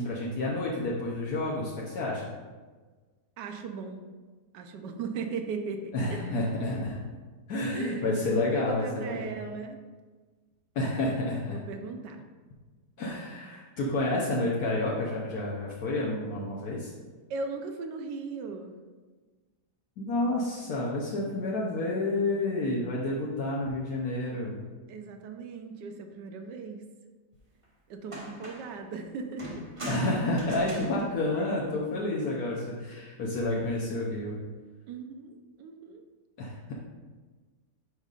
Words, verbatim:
Pra gente ir à noite depois dos jogos, o que é que você acha? Acho bom. Acho bom. Vai ser Vou legal, vai perguntar ser pra legal. ela. Vou perguntar. Tu conhece a Noite Carioca? Já, já foi alguma uma vez? Eu nunca fui no Rio. Nossa, vai ser a primeira vez. Vai debutar no Rio de Janeiro. Exatamente, vai ser a primeira vez. Eu tô muito empolgada. Ai, que bacana, tô feliz agora. Você, você vai conhecer o Rio. Uhum, uhum.